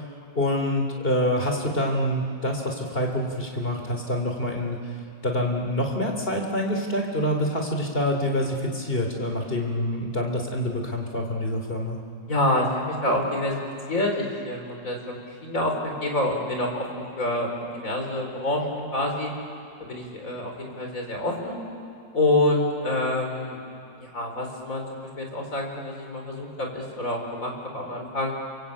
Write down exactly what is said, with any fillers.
Und, äh, hast du dann das, was du freiberuflich gemacht hast, dann noch mal in da dann noch mehr Zeit reingesteckt oder bist hast du dich da diversifiziert, äh, nachdem dann das Ende bekannt war von dieser Firma? Ja, also ich habe mich da auch diversifiziert. Ich, ähm, habe da jetzt noch verschiedene Auftraggeber und bin auch offen für für diverse Branchen quasi. Da bin ich, äh, auf jeden Fall sehr, sehr offen. Und, ähm, ja, was man zum Beispiel jetzt auch sagen kann, dass ich mal versucht habe, ist oder auch gemacht habe am Anfang